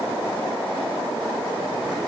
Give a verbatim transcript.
(no speech)